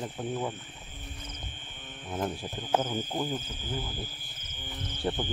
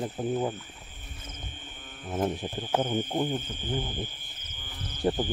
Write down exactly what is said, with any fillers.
Nagpaniwag. Alam sa pero karon ko yun sa paniwag eh. Siya pag